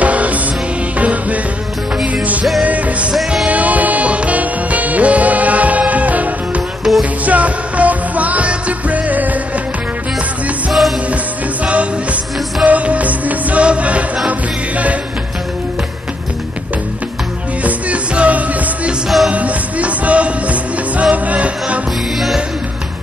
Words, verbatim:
You say the same. Oh, jump from fire to bread. This is love, this is love, this is love, this is love that I'm feeling. This is love, this is love, this is love, this is love that I'm feeling.